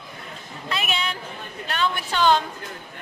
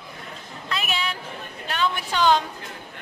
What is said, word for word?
Hi again. Now with Tom.